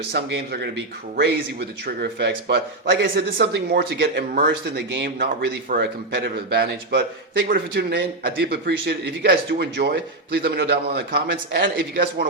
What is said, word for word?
Some games are going to be crazy with the trigger effects, but like I said, this is something more to get immersed in the game, not really for a competitive advantage. But thank you for tuning in. I deeply appreciate it. If you guys do enjoy, please let me know down below in the comments. And if you guys want to